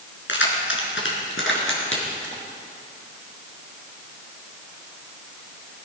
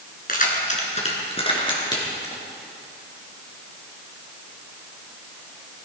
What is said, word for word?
(no speech)